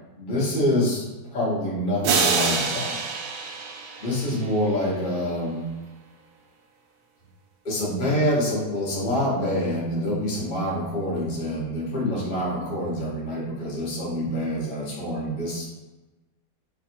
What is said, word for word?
This is probably nothing like that. This is more like, um, it's a band, it's a, well, it's a live band, and there'll be some live recordings, and they're pretty much live recordings every night because there's so many bands that are touring this